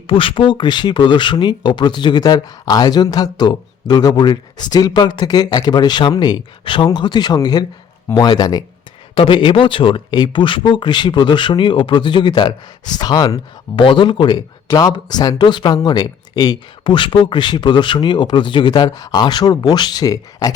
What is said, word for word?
পুষ্প কৃষি প্রদর্শনী ও প্রতিযোগিতার আয়োজন থাকত দুর্গাপুরের স্টিল পার্ক থেকে একেবারে সামনেই সংহতি সংঘের ময়দানে। তবে এবছর এই পুষ্প কৃষি প্রদর্শনী ও প্রতিযোগিতার স্থান বদল করে ক্লাব স্যান্টোস প্রাঙ্গণে এই পুষ্প কৃষি প্রদর্শনী ও প্রতিযোগিতার আসর বসছে